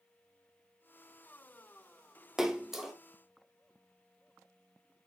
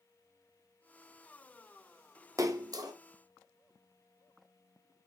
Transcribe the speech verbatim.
(no speech)